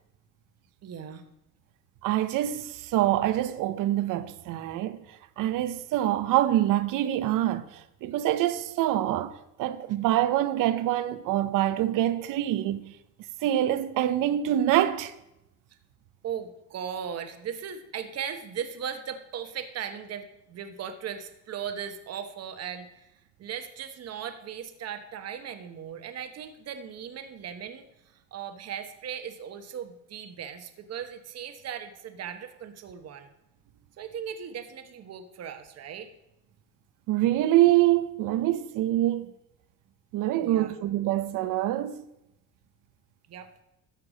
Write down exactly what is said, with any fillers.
Yeah. I just saw, I just opened the website and I saw how lucky we are because I just saw that buy one get one or buy two get three sale is ending tonight. Oh God, this is, I guess this was the perfect timing that we've got to explore this offer and let's just not waste our time anymore. And I think the neem and lemon uh, hairspray is also the best because it says that it's a dandruff control one. So I think it'll definitely work for us, right? Really? Let me see. Let me go Yeah. through the bestsellers. Yep.